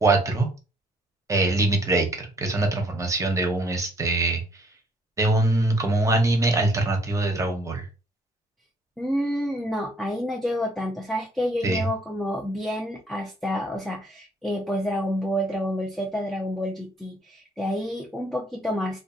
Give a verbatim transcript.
cuatro, eh, Limit Breaker, que es una transformación de un, este, de un, como un anime alternativo de Dragon Ball. Mm, no, ahí no llego tanto. Sabes que yo Sí, llego como bien hasta, o sea, eh, pues Dragon Ball, Dragon Ball Z, Dragon Ball G T. De ahí un poquito más.